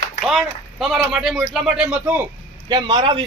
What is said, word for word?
પણ તમારા માટે હું એટલા માટે મથું કે મારા